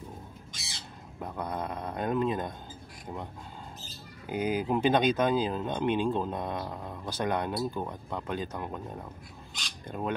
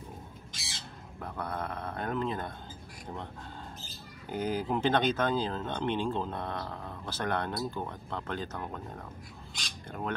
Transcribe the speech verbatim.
Baka alam mo yun ah, diba? Eh kung pinakita niya yun, aminin ko na kasalanan ko at papalitan ko na lang. Pero wala